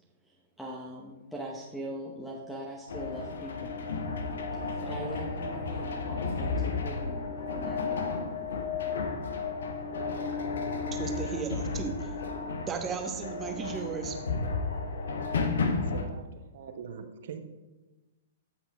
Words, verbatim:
Um, but I still love God. I still love people. But I am who I am, authentically. Twist the head off too. Doctor Allison, the mic is yours.